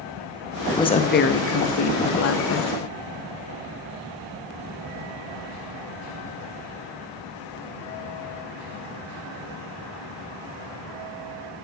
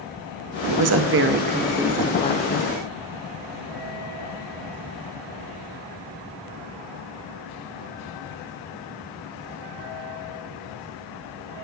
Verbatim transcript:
It was a very comfy leather.